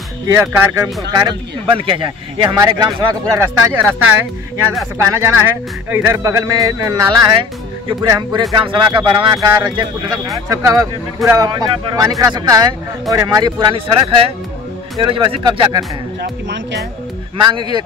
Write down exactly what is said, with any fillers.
यह कार्यक्रम कार्य बंद किया जाए। ये हमारे ग्राम सभा का पूरा रास्ता रास्ता है, यहाँ सबका आना जाना है। इधर बगल में नाला है जो पूरे हम पूरे ग्राम सभा का बरवा का रजकपुर सब सबका पूरा पानी करा सकता है। और हमारी पुरानी सड़क है, ये लोग वैसे कब्जा करते हैं। आपकी मांग क्या है? मांग है कि